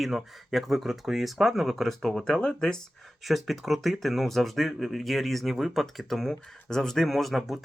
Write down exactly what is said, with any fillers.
як викрутку її складно використовувати, але десь щось підкрутити, ну, завжди є різні випадки, тому завжди можна бути